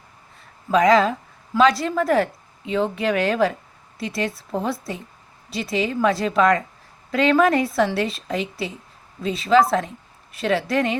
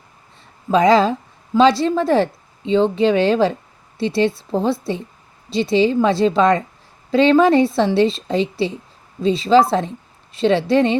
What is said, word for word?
बाळा, माझी मदत योग्य वेळेवर तिथेच पोहोचते जिथे माझे बाळ प्रेमाने संदेश ऐकते, विश्वासाने, श्रद्धेने